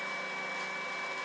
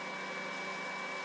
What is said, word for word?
(no speech)